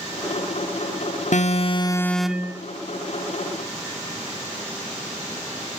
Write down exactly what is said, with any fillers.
(no speech)